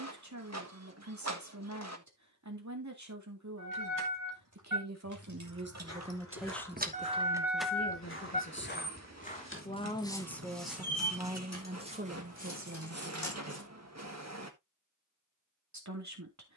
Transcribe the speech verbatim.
Both Chariot and the princess were married, and when their children grew old enough, the Caliph often used them with imitations of the Grand Vizier when he was asleep, while Mansour sat smiling and filling his lungs. Astonishment